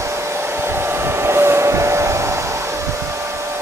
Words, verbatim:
(no speech)